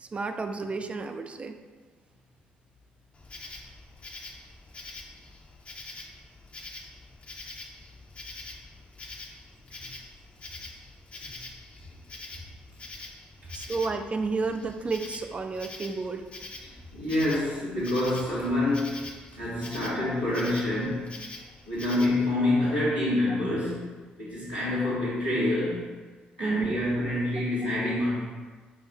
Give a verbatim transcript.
Smart observation, I would say. So I can hear the clicks on your keyboard. Yes, because someone has started production without informing other team members, which is kind of a betrayal. And we are currently deciding on